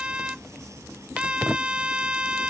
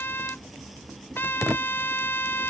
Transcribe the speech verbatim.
(no speech)